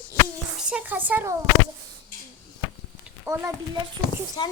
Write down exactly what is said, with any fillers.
yüksek hasar olmalı olabilir çünkü sen